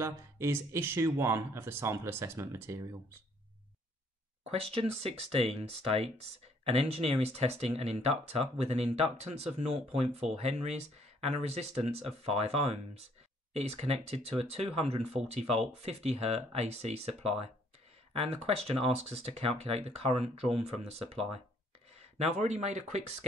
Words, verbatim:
is issue one of the sample assessment materials. Question sixteen states, an engineer is testing an inductor with an inductance of zero point four henries and a resistance of five ohms. It is connected to a two hundred forty volt fifty hertz A C supply. And the question asks us to calculate the current drawn from the supply. Now I've already made a quick sketch